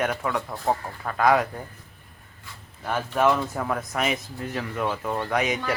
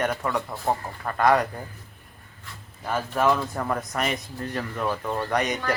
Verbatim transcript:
અત્યારે થોડો થોડો કોક કોક ફાટા આવે છે. આજ જવાનું છે અમારે સાયન્સ મ્યુઝિયમ જોવા, તો જઈએ અત્યારે.